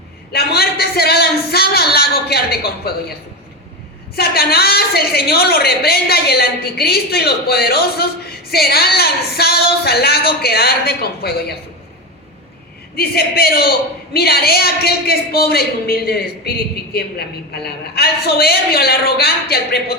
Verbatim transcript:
La muerte será lanzada al lago que arde con fuego y azufre. Satanás, el Señor lo reprenda, y el anticristo y los poderosos serán lanzados al lago que arde con fuego y azufre. Dice, pero miraré a aquel que es pobre y humilde de espíritu y tiembla mi palabra. Al soberbio, al arrogante, al prepotente,